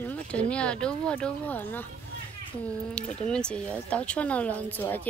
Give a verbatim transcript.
nó trở nên đâu vào đâu vào nó bây giờ mình chỉ tao cho nó làm rồi chứ